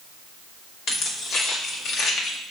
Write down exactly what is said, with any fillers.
(no speech)